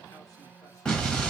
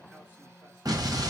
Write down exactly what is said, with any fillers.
helps in the